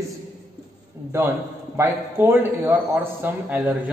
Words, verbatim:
done by cold air or some allergen.